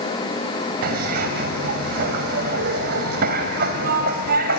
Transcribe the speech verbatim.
(no speech)